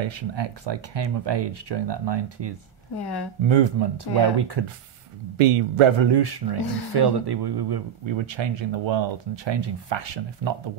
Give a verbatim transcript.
Generation X, I came of age during that nineties yeah. movement yeah. where we could f be revolutionary and feel that they, we, we, we were changing the world and changing fashion, if not the